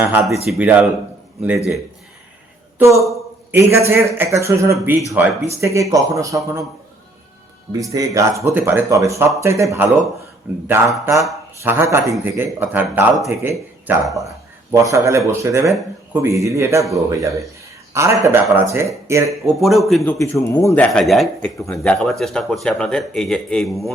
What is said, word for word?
হাত দিচ্ছি বিড়াল লেজে। তো এই গাছের একটা ছোট ছোট বীজ হয়, বীজ থেকে কখনো কখনো বীজ থেকে গাছ হতে পারে, তবে সবচাইতে ভালো ডাঁটা শাখা কাটিং থেকে অর্থাৎ ডাল থেকে চারা করা। বর্ষাকালে বসিয়ে দেবেন, খুব ইজিলি এটা গ্রো হয়ে যাবে। আর একটা ব্যাপার আছে, এর ওপরেও কিন্তু কিছু মূল দেখা যায়, একটুখানি দেখাবার চেষ্টা করছি আপনাদের। এই যে এই মূল